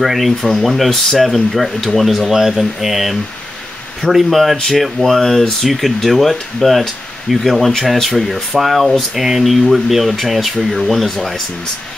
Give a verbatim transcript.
upgrading from Windows seven directly to Windows eleven, and pretty much it was, you could do it, but you could only transfer your files and you wouldn't be able to transfer your Windows license.